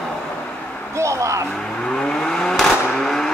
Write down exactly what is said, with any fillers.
Gola!